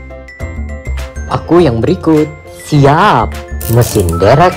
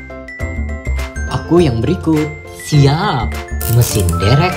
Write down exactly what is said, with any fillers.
Aku yang berikut. Siap. Mesin derek